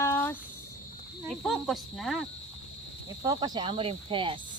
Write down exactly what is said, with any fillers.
I-focus na. I-focus yung amo rin face.